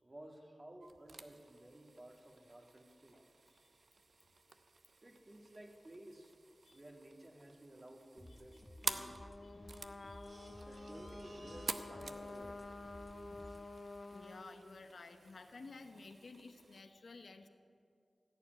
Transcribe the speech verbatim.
was how untouched many parts of Jharkhand stay. It feels like place where nature has been allowed to breathe freely. The beauty is rare and unforgettable. Yeah, you are right. Jharkhand has maintained its natural landscape